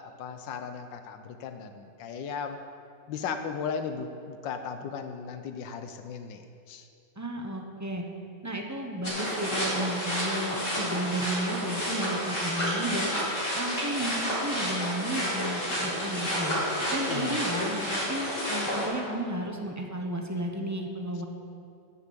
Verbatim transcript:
apa, saran yang Kakak berikan dan kayaknya bisa aku mulai nih bu buka tabungan nanti di hari Senin nih. Ah, oke. Nah, itu bagus sih Kak. Kalau sebenarnya berarti membuka tabungan dan langsung memasukkan tabungannya ke C R M gitu ya. Yang kedua, berarti, eee, tentunya kamu harus mengevaluasi lagi nih pengeluaran